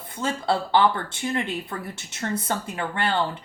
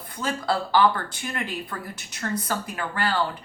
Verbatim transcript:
flip of opportunity for you to turn something around